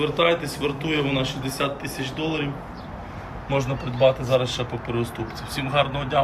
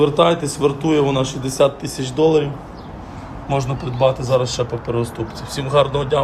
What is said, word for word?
Звертайтесь, вартує вона шістдесят тисяч доларів. Можна придбати зараз ще по переуступці. Всім гарного дня.